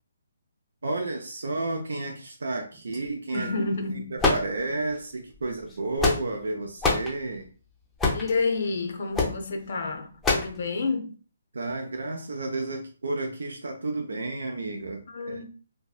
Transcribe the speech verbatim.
Olha só quem é que está aqui, quem é que aparece, que coisa boa ver você. E aí, como que você tá? Tudo bem? Tá, graças a Deus aqui, por aqui está tudo bem, amiga.